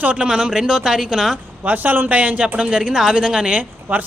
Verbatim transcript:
చోట్ల మనం రెండో తారీఖున వర్షాలు ఉంటాయని చెప్పడం జరిగింది. ఆ విధంగానే వర్ష